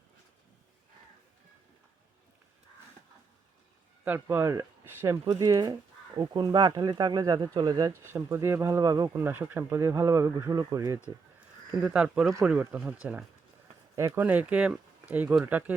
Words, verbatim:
তারপর শ্যাম্পু দিয়ে উকুন বা আঠালি থাকলে যাতে চলে যায়, শ্যাম্পু দিয়ে ভালোভাবে উকুননাশক শ্যাম্পু দিয়ে ভালোভাবে গোসলও করিয়েছে, কিন্তু তারপরেও পরিবর্তন হচ্ছে না। এখন একে এই গরুটাকে